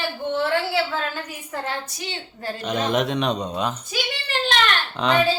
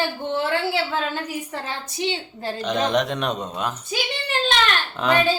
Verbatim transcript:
ఘోరంగా ఎవరన్నా తీస్తారా? చీ, అలా ఎలా తిన్నావు బావా?